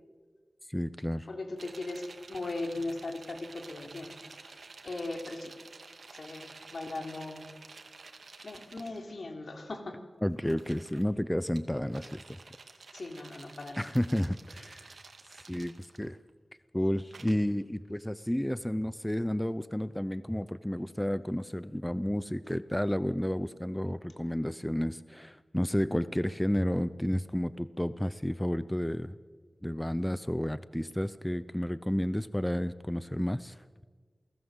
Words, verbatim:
Sí, claro. porque tú te quieres mover y no estar estático todo el tiempo. Eh, pero sí, eh, bailando me, me defiendo. Ok, ok, sí, no te quedas sentada en las fiestas. Sí, no, no, no, para nada. Sí, pues qué, qué cool. Y, y pues así, o sea, no sé, andaba buscando también como porque me gusta conocer la música y tal, andaba buscando recomendaciones, no sé, de cualquier género. ¿Tienes como tu top así favorito de, de bandas o artistas que, que me recomiendes para conocer más?